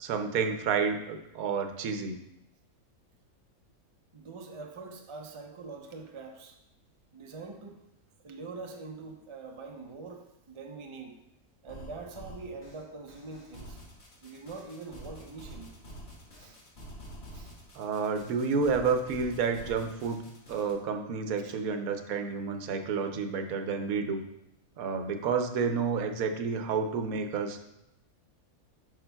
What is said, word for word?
something fried or cheesy. Those efforts are psychological traps designed to lure us into uh, buying more than we need. And that's how we end up consuming things we did not even want initially. Uh, do you ever feel that junk food uh, companies actually understand human psychology better than we do? Uh, because they know exactly how to make us